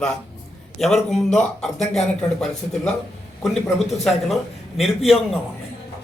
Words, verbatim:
ఎవరికి ఉందో అర్థం కానటువంటి పరిస్థితుల్లో కొన్ని ప్రభుత్వ శాఖలు నిరుపయోగంగా ఉన్నాయి.